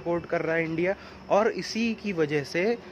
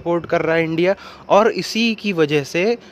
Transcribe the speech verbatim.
support कर रहा है इंडिया, और इसी की वजह से